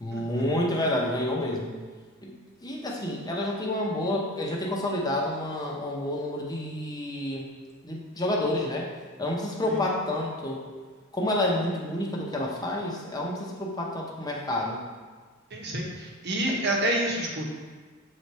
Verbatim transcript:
Muito verdade, ganhou mesmo. E assim, ela já tem uma boa, já tem consolidado uma, um bom número de, de jogadores, né? Ela não precisa se Sim. preocupar tanto, como ela é muito única no que ela faz, ela não precisa se preocupar tanto com o mercado. Sim, sim. E é, é isso, tipo,